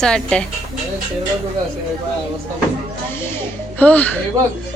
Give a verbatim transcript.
वाटतंय हो